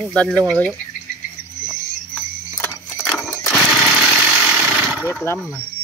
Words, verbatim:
Đinh luôn rồi cô chú. Biết lắm mà.